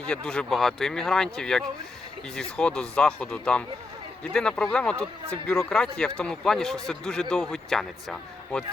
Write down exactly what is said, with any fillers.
Є дуже багато іммігрантів, як і зі Сходу, з Заходу. Там. Єдина проблема тут – це бюрократія в тому плані, що все дуже довго тягнеться. От